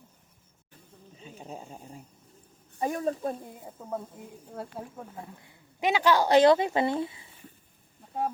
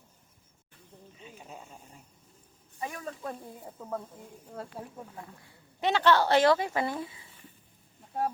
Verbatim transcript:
Ayaw lang po ni ato bang i-talikod lang. Te naka ay okay pa ni.